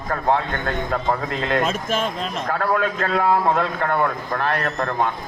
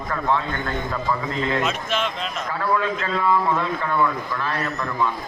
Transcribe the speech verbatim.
மக்கள் வாழ்கின்ற இந்த பகுதியிலே கடவுளுக்கெல்லாம் முதல் கடவுள் விநாயக பெருமான்.